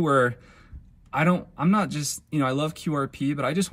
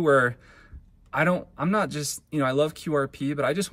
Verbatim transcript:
where I don't, I'm not just, you know, I love Q R P, but I just